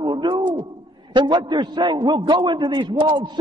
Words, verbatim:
will do. And what they're saying, we'll go into these walled cities.